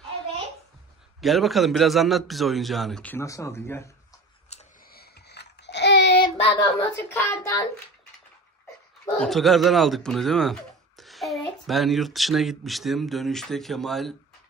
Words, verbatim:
Evet. Gel bakalım biraz anlat bize oyuncağını. Ki nasıl aldın gel. Ee, ben otogardan. Otogardan aldık bunu değil mi? Evet. Ben yurt dışına gitmiştim. Dönüşte Kemal